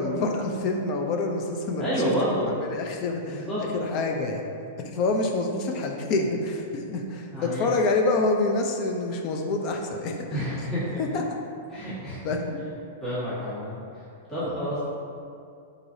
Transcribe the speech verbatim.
المرة اللي فاتنا او بره المسلسل ما ايوه شفت برضه يعني اخر اخر بالظبط. حاجة فهو مش مظبوط في الحالتين. اتفرج عليه بقى وهو بيمثل انه مش مظبوط احسن يعني. ف- فاهمك عامة. طب خلاص